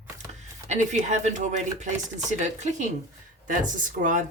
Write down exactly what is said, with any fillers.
And if you haven't already, please consider clicking that subscribe